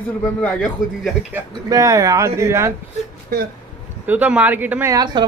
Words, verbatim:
रुपए में आ गया खुद ही जाके। मैं यार तू तो मार्केट में यार